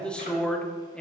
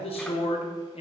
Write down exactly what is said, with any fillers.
the sword